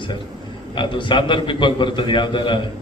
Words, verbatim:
sir ಅದು ಸಾಂದರ್ಭಿಕವಾಗಿ ಬರ್ತದೆ ಯಾವ್ದಾರ